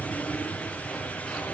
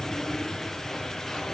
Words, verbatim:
(no speech)